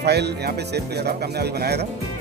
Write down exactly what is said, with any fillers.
File यहाँ पे save किया था, हमने अभी बनाया था।